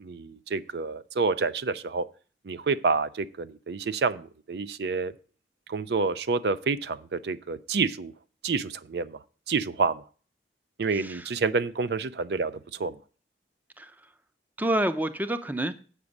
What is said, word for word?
你这个做展示的时候，你会把这个你的一些项目、你的一些工作说得非常的这个技术技术层面吗？技术化吗？因为你之前跟工程师团队聊得不错嘛。对，我觉得可能